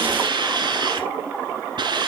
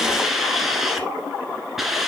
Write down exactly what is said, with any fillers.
(no speech)